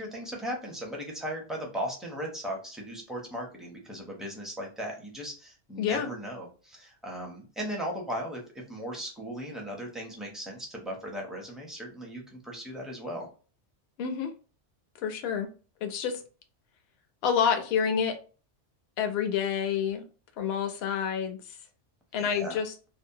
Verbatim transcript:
things have happened. Somebody gets hired by the Boston Red Sox to do sports marketing because of a business like that. You just Yeah. never know. Um, and then all the while, if if more schooling and other things make sense to buffer that resume, certainly you can pursue that as well. Mhm. For sure. It's just a lot hearing it every day from all sides, and I Yeah. just